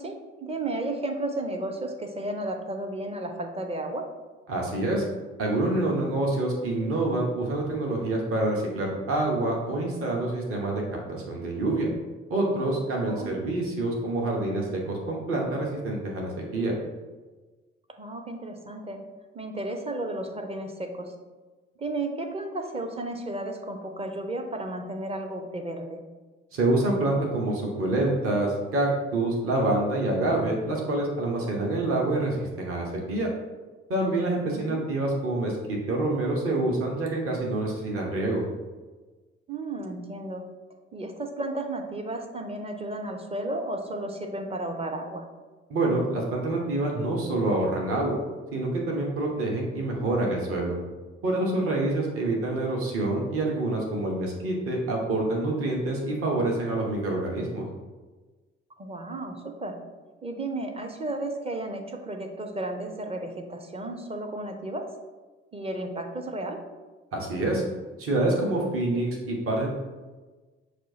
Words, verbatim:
Sí, dime, ¿hay ejemplos de negocios que se hayan adaptado bien a la falta de agua? Así es, algunos neo- negocios innovan usando tecnologías para reciclar agua o instalando sistemas de captación de lluvia. Otros cambian Oh, servicios como jardines secos con plantas resistentes a la sequía. oh, qué interesante. Me interesa lo de los jardines secos. Dime, ¿qué plantas se usan en ciudades con poca lluvia para mantener algo de verde? Se usan plantas como suculentas, cactus, lavanda y agave, las cuales almacenan el agua y resisten a la sequía. También las especies Mm, nativas como mezquite o romero se usan ya que casi no necesitan riego. mm, entiendo. ¿Y estas plantas nativas también ayudan al suelo o solo sirven para ahorrar agua? Bueno, las plantas nativas no solo ahorran agua, sino que también protegen y mejoran el suelo. Por eso sus raíces evitan la erosión y algunas, como el mezquite, aportan nutrientes y favorecen a los microorganismos. Wow, súper. Y dime, ¿hay ciudades que hayan hecho proyectos grandes de revegetación solo con nativas? ¿Y el impacto es real? Así es, ciudades como Phoenix y Palo